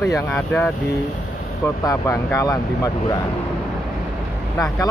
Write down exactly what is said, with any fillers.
yang ada di Kota Bangkalan di Madura. Nah, kalau